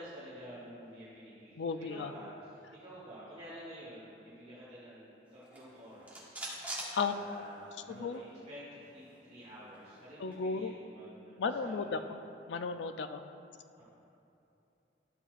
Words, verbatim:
talaga movie ang pinipili ko. Movie Ikaw ba? ba ikaw ba kunyari ngayon bibigyan kita ng tatlong oras Um, para siguro panoorin twenty three three hours, ano yung Siguro, pipiliin mo 'pag ano sa manonood ako, manonood ako. Oo.